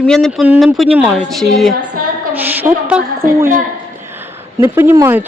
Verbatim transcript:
Я не, не понимаю цієї. Що таке? Не понимаю